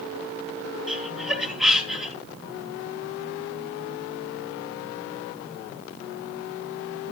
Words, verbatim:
(no speech)